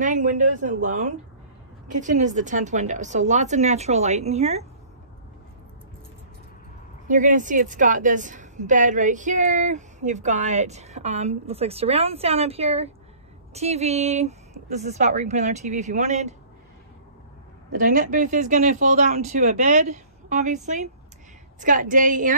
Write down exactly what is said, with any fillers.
Nine windows alone. Kitchen is the tenth window, so lots of natural light in here. You're gonna see it's got this bed right here. You've got, um, looks like surround sound up here. T V. This is the spot where you can put in our T V if you wanted. The dinette booth is gonna fold out into a bed, obviously. It's got day and